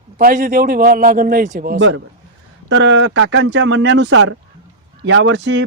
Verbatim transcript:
पाहिजे तेवढी लागण नाहीच आहे. बरोबर. तर काकांच्या म्हणण्यानुसार यावर्षी